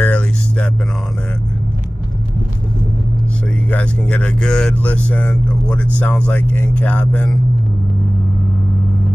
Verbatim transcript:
barely stepping on it. So you guys can get a good listen of what it sounds like in cabin.